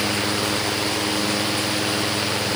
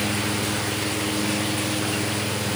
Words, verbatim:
(no speech)